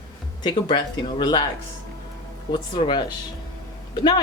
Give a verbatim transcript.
Take a breath, you know, relax. What's the rush? But now I